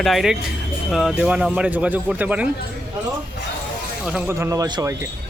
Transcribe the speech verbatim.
Direct দেওয়া নাম্বারে যোগাযোগ করতে পারেন। অসংখ্য ধন্যবাদ সবাইকে।